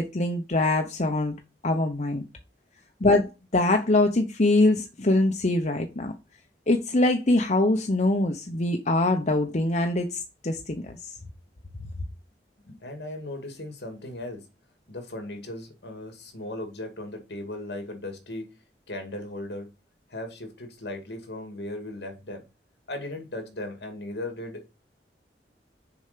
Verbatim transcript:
settling traps on our mind. But that logic feels filmy right now. It's like the house knows we are doubting and it's testing us. And I am noticing something else. The furniture's uh, small object on the table, like a dusty candle holder, have shifted slightly from where we left them. I didn't touch them, and neither did